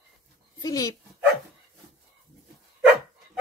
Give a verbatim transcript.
Philippe.